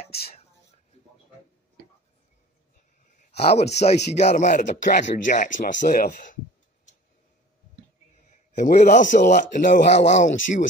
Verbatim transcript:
I would say she got them out of the Cracker Jacks myself. And we'd also like to know how long she was